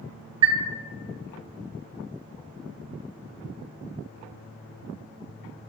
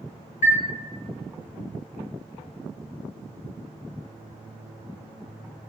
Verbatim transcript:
(no speech)